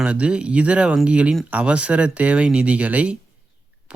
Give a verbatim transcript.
ஆனது இதர வங்கிகளின் அவசர தேவை நிதிகளை